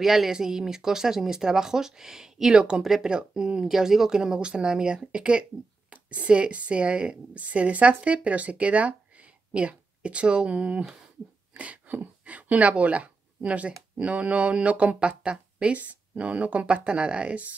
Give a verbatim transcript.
y mis cosas y mis trabajos y lo compré, pero mmm, ya os digo que no me gusta nada. Mirad, es que se, se, se deshace, pero se queda, mira, hecho un, una bola, no sé, no, no, no compacta, ¿veis? No, no compacta nada, es